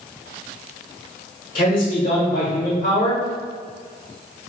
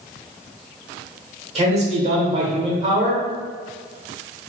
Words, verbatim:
Can this be done by human power?